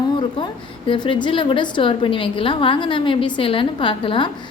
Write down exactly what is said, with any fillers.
இருக்கும். இதை ஃப்ரிட்ஜில் கூட ஸ்டோர் பண்ணி வைக்கலாம். வாங்க நம்ம எப்படி செய்யலான்னு பார்க்கலாம்.